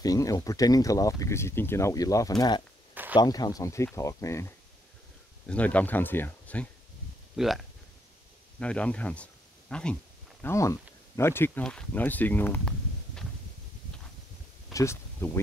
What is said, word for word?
or pretending to laugh because you think you know what you're laughing at. Dumb cunts on TikTok, man. There's no dumb cunts here. See? Look at that. No dumb cunts. Nothing. No one. No TikTok. No Signal. Just the wing.